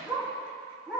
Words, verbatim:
(no speech)